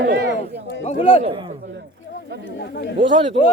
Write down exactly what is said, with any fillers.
노선이 도